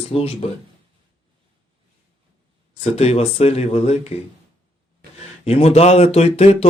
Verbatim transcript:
служби. Святий Василій Великий. Йому дали той титул